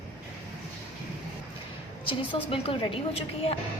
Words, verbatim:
Chilli sauce बिल्कुल ready हो चुकी है।